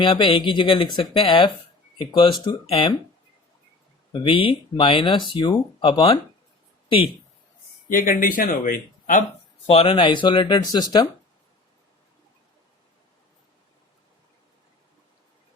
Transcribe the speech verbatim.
यहाँ पे एक ही जगह लिख सकते हैं F equals to M we minus you upon T, ये कंडीशन हो गई। अब फॉर एन आइसोलेटेड सिस्टम